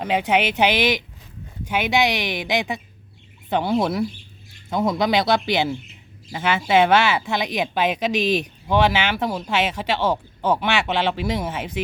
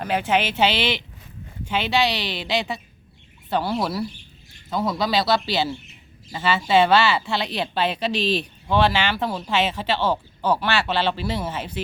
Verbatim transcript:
แมวใช้ใช้ใช้ได้ได้ทักสองหนสองหนป้าแมวก็เปลี่ยนนะคะแต่ว่าถ้าละเอียดไปก็ดีเพราะว่าน้ำสมุนไพรเขาจะออกออกมากเวลาเราไปนึ่งค่ะ